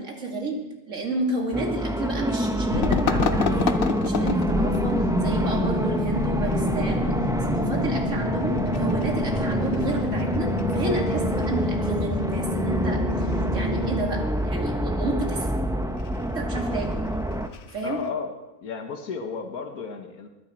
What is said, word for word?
الاكل غريب لان مكونات الاكل بقى مش مش مش زي بقى برضه الهند وباكستان، ثقافات الاكل عندهم مكونات الاكل عندهم غير بتاعتنا. هنا تحس بقى ان الاكل غير، تحس ان انت يعني ايه ده بقى، يعني ممكن تحس انت مش عارف تاكل، فاهم؟ اه اه يعني بصي هو برضو يعني